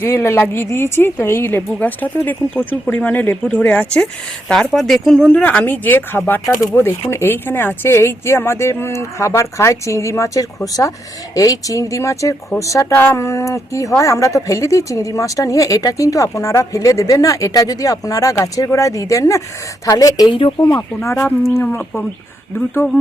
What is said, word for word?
তেল লাগিয়ে দিয়েছি। তো এই লেবু গাছটাতেও দেখুন প্রচুর পরিমাণে লেবু ধরে আছে। তারপর দেখুন বন্ধুরা আমি যে খাবারটা দেবো দেখুন এইখানে আছে, এই যে আমাদের খাবার খায় চিংড়ি মাছের খোসা, এই চিংড়ি মাছের খোসাটা কি হয় আমরা তো ফেলে দিই চিংড়ি মাছটা নিয়ে, এটা কিন্তু আপনারা ফেলে দেবেন না। এটা যদি আপনারা গাছের গোড়ায় দিয়ে দেন না তাহলে এইরকম আপনারা দ্রুত